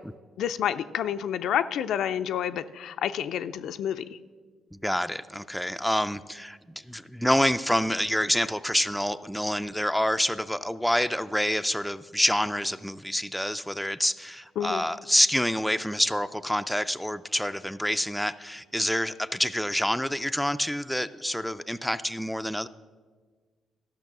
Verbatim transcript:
this might be coming from a director that I enjoy, but I can't get into this movie. Got it. Okay. Um, d- d- knowing from your example of Christopher Nol- Nolan, there are sort of a, a wide array of sort of genres of movies he does, whether it's uh, Hmm. skewing away from historical context or sort of embracing that. Is there a particular genre that you're drawn to that sort of impact you more than others?